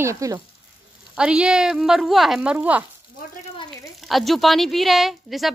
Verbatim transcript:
ये P low. और ये मरुआ है, मरुआ मोटर का पानी है। अज्जू पानी पी रहे है।